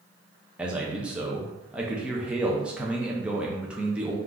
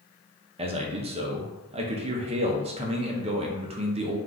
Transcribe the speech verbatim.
As I did so, I could hear hails coming and going between the old